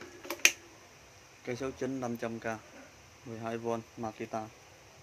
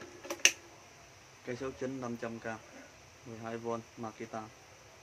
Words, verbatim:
Cây số chín năm trăm k, mười hai vôn Makita.